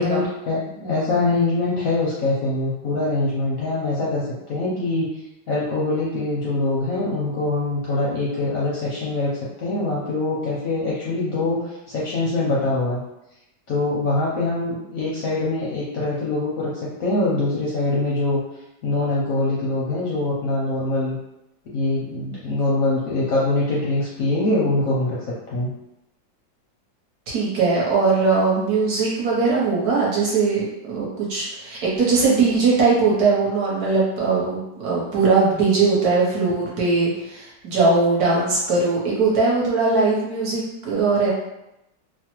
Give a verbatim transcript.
But ऐ- ऐसा arrangement है उस कैफे में, पूरा अरेंजमेंट है। हम ऐसा कर सकते हैं कि अल्कोहलिक जो लोग हैं उनको हम थोड़ा एक अलग सेक्शन में रख सकते हैं। वहाँ पे वो कैफे एक्चुअली दो सेक्शंस में बटा हुआ है। तो वहाँ पे हम एक साइड में एक तरह के लोगों को रख सकते हैं और दूसरी साइड में जो नॉन अल्कोहलिक लोग हैं, जो अपना नॉर्मल ये नॉर्मल कार्बोनेटेड ड्रिंक्स पियेंगे, उनको हम रख सकते हैं। ठीक है। और म्यूजिक वगैरह होगा जैसे अ, कुछ, एक तो जैसे डीजे टाइप होता है वो नॉर्मल, पूरा डीजे होता है फ्लोर पे, जाओ डांस करो। एक होता है वो थोड़ा लाइव म्यूजिक और